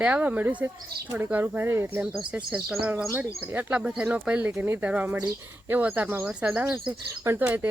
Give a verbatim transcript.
આવવા મળ્યું છે. થોડીક વાર ઊભા રહી એટલે એમ તો સેજ સેજ પલળવા મળી પડી. એટલા બધા ન પહેલી કે નહીં તરવા મળી એવો તારમાં વરસાદ આવે છે, પણ તોય